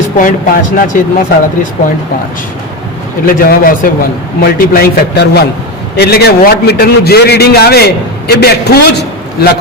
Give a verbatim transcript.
Point પાંચના છેદમાં સાડત્રીસ પોઈન્ટ પાંચ એટલે જવાબ આવશે વન. મલ્ટીપ્લાઇંગ ફેક્ટર વન એટલે કે વોટ મીટરનું જે રીડિંગ આવે એ બેઠું જ લખ